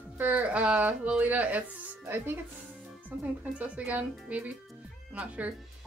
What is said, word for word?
For uh, Lolita, it's, I think it's something princess again, maybe? I'm not sure.